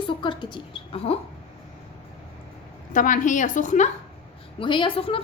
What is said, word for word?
سكر كتير اهو. طبعا هي سخنه وهي سخنه